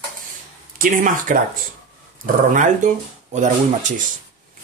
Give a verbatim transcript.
¿Quién es más cracks? ¿Ronaldo o Darwin Machís?